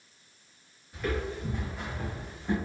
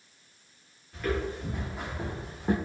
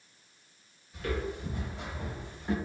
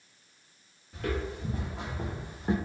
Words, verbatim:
(no speech)